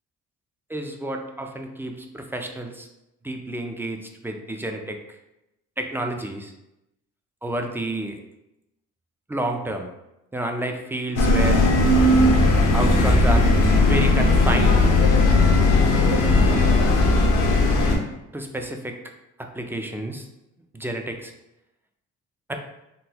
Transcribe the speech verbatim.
is what often keeps professionals deeply engaged with the genetic technologies over the long term. You know, unlike fields where outcomes are very confined to specific applications, genetics